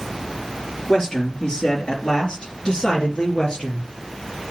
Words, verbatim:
Western, he said at last, decidedly Western.